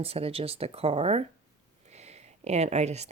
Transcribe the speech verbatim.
instead of just a car. And I just